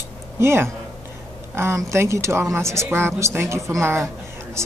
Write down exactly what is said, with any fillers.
yeah. Um, thank you to all of my subscribers. Thank you for my